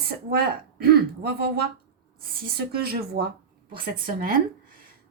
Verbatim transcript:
ouais, ouais, ouais, ouais. Si ce que je vois pour cette semaine,